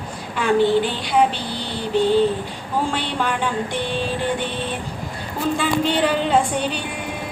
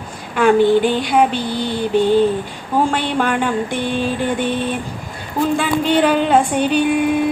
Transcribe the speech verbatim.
அமீரே ஹபீபே உமை மனம் தேடுதே உந்தன் விரல் அசைவில்